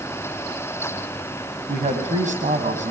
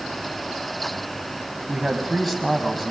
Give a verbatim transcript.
You have three styles.